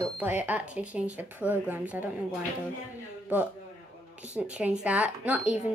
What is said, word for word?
but it actually changed the programs. I don't know why though, but it doesn't change that. Not even